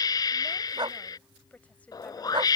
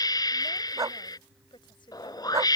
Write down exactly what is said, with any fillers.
No, no,